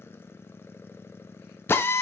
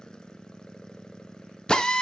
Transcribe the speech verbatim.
(no speech)